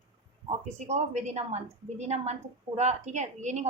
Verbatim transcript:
और किसी को with in a month, with in a month पूरा, ठीक है, ये नहीं